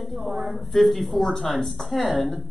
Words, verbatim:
fifty-four. fifty-four times ten